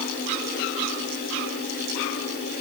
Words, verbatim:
(no speech)